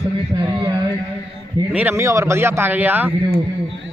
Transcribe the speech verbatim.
ਨਹੀਂ ਰੰਮੀ ਓਵਰ ਵਧੀਆ ਪੱਕ ਗਿਆ।